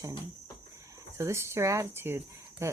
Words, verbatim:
So this is your attitude.